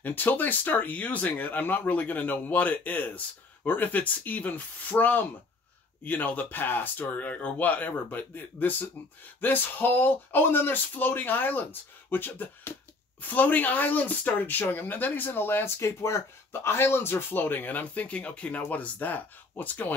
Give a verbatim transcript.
Until they start using it, I'm not really going to know what it is, or if it's even from, you know, the past or, or, or whatever. But this, this whole, oh, and then there's floating islands, which the floating islands started showing him. And then he's in a landscape where the islands are floating. And I'm thinking, okay, now what is that? What's going